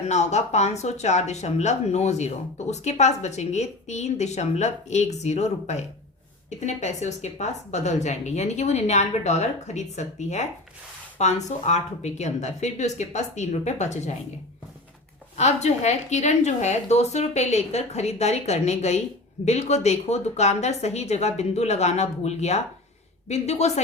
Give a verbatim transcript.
करना होगा पाँच सौ चार दशमलव नौ जीरो, तो उसके पास बचेंगे तीन दशमलव एक जीरो रुपए। इतने पैसे उसके पास बदल जाएंगे, यानी कि वो निन्यानवे डॉलर खरीद सकती है पाँच सौ आठ रुपए के अंदर, फिर भी उसके पास तीन रुपए बच जाएंगे। अब जो है किरण जो है दो सौ रुपये लेकर खरीदारी करने गई। बिल को देखो, दुकानदार सही जगह बिंदु लगाना भूल गया। बिंदु को सही